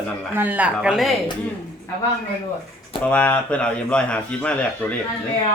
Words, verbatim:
นั่นแหละนั่นแหละกันเลยระวังไว้ด้วยเพราะว่าเพื่อนเอาเอ็มร้อยหาสิบมาแลกตัวเลข